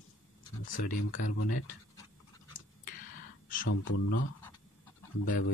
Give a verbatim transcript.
sodium carbonate সম্পূর্ণ ব্যবহৃত